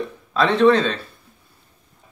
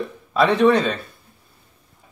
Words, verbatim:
I didn't do anything.